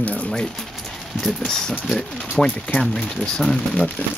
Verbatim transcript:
The light did this. They point the camera into the sun, but look,